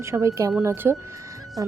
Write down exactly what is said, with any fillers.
সবাই কেমন আছো?